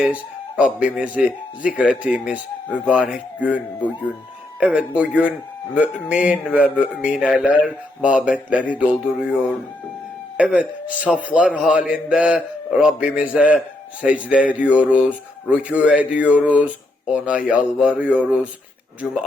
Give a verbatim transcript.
Rabbimizi zikrettiğimiz mübarek gün bugün. Evet, bugün mümin ve mümineler mabetleri dolduruyor. Evet, saflar halinde Rabbimize secde ediyoruz, rükû ediyoruz, ona yalvarıyoruz. Cuma